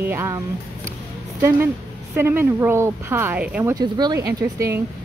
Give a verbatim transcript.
um, cinnamon cinnamon roll pie, and which is really interesting